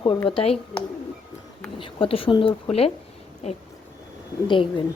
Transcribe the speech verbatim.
করবো, তাই কত সুন্দর ফুলে দেখবেন।